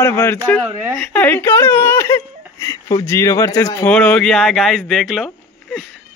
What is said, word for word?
Zero versus four हो गया है गाइस, देख लो।